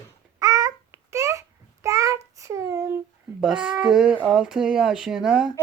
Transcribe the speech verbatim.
Aktı, dağıtım. Bastı altı yaşına.